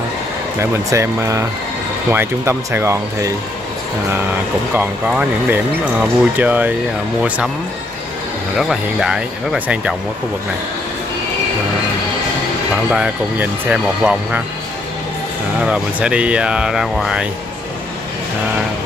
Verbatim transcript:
để mình xem uh, ngoài trung tâm Sài Gòn thì uh, cũng còn có những điểm uh, vui chơi, uh, mua sắm uh, rất là hiện đại, rất là sang trọng ở khu vực này. Uh, và chúng ta cùng nhìn xem một vòng ha, uh, rồi mình sẽ đi uh, ra ngoài. Uh,